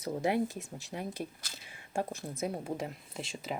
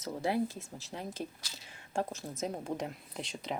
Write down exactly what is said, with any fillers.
солоденький, смачненький. Також на зиму буде те, що треба.